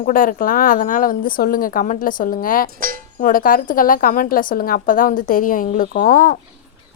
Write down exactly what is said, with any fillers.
கூட இருக்கலாம். அதனால் வந்து சொல்லுங்கள், கமெண்ட்டில் சொல்லுங்கள். உங்களோட கருத்துக்கள்லாம் கமெண்ட்டில் சொல்லுங்கள். அப்போ தான் வந்து தெரியும் எங்களுக்கும்.